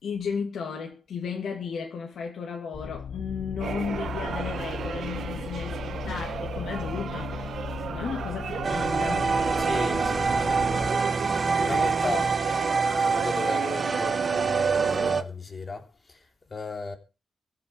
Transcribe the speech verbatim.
il genitore ti venga a dire come fai il tuo lavoro, non devi avere delle regole, non devi rispettarti come adulto, è una cosa tremenda. Di sera. Uh...